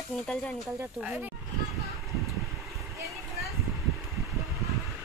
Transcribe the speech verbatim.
निकल जा निकल जा तू भी।